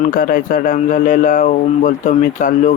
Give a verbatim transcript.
करायचा टाइम झालेला. ओम बोलतो मी चाललो